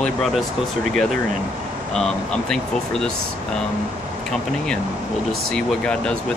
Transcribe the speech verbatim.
It brought us closer together, and um, I'm thankful for this um, company, and we'll just see what God does with